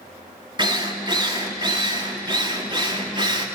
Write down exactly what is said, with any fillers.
(no speech)